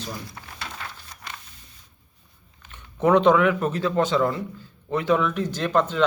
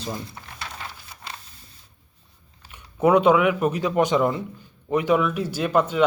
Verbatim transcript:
কোনো তরলের প্রকৃত প্রসারণ ওই তরলটি যে পাত্রে